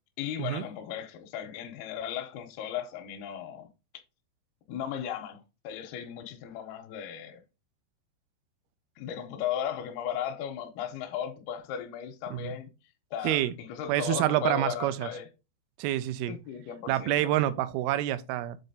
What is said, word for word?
Y bueno, Ujú. tampoco eso. O sea, en general las consolas a mí no, no me llaman. O sea, yo soy muchísimo más de, de computadora porque es más barato, más, más mejor. Tú puedes hacer emails Ujú. también. O sea, Sí, incluso puedes todo se usarlo puede para jugar más en la cosas. Play. Sí, sí, Sí, sí. sí, La Play, cien por ciento. bueno, para jugar y ya está.